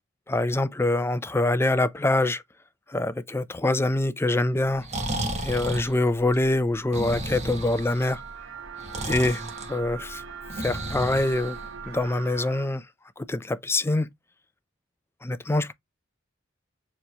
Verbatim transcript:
Par exemple, heu, entre aller à la plage, heu, avec, heu, trois amis que j'aime bien et heu, jouer au volley ou jouer aux raquettes au bord de la mer et heu, f faire pareil, heu, dans ma maison, à côté de la piscine, honnêtement, je